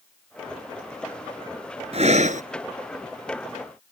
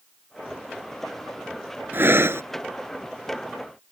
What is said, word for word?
(no speech)